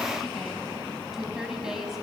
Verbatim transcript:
Okay, to thirty days